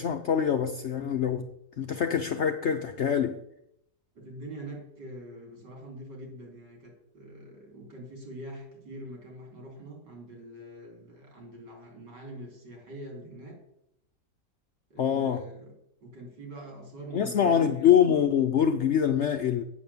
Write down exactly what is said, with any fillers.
انطاليا، بس يعني لو انت فاكر شوية حاجات كده تحكيها لي. كانت الدنيا هناك آه، بصراحة نظيفة جدا يعني. كانت آه، وكان في سياح كتير مكان ما احنا رحنا عند ال ال- عند الع- المعالم السياحية اللي هناك. اه، آه، وكان في بقى آثار انا اسمع عن موجودة فيها. الدوم وبرج بيزا المائل.